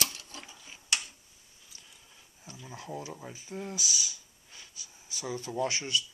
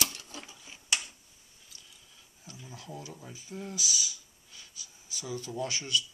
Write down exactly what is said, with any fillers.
I'm going to hold it like this so that the washers